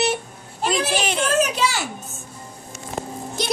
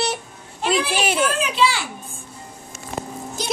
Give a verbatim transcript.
We did it.